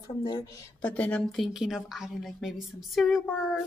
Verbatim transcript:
from there. But then I'm thinking of adding like maybe some cereal bars